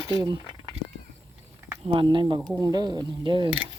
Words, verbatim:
ตื่มวันในบักฮุ่งเด้อนี่เด้อ